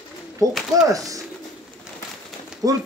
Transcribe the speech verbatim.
to'qqiz